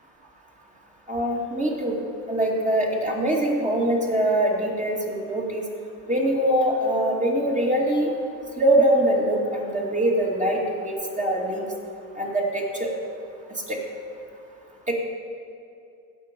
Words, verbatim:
Uh, me too. Like uh, it amazing how much uh, details you notice when you uh, when you really slow down the look and the way the light hits the leaves and the texture,